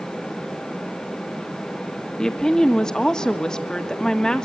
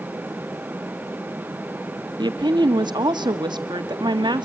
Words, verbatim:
The opinion was also whispered that my master